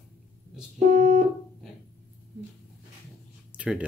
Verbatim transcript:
Just here. Yeah. Turn it down.